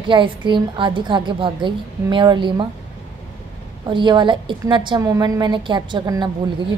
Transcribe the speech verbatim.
कि आइसक्रीम आधी खा के भाग गई मैं और लीमा, और ये वाला इतना अच्छा मोमेंट मैंने कैप्चर करना भूल गई।